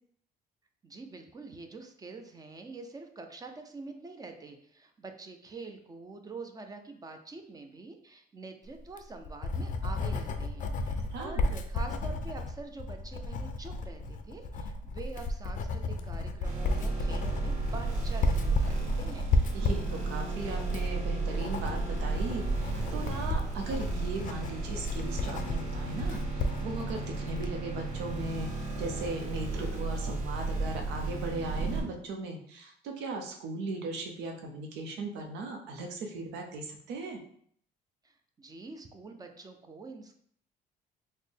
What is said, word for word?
जी बिल्कुल, ये जो स्किल्स हैं, ये सिर्फ कक्षा तक सीमित नहीं रहते। बच्चे खेल-कूद, रोज़मर्रा की बातचीत में भी नेतृत्व और संवाद में आगे निकले हैं। हाँ, और ख़ास तौर पे अक्सर जो बच्चे पहले चुप रहते थे, वे अब सांस्कृतिक कार्यक्रमों या खेलों में बढ़-चढ़ के हिस्सा लेते हैं। ये तो काफ़ी आपने बेहतरीन बात बताई। तो ना अगर ये मान लीजिए स्किल्स जो आपने बताए ना, वो अगर दिखने भी लगे बच्चों में, जैसे नेतृत्व और संवाद अगर आगे बढ़े आए ना बच्चों में, तो क्या स्कूल लीडरशिप या कम्युनिकेशन पर ना अलग से फीडबैक दे सकते हैं? जी, स्कूल बच्चों को इन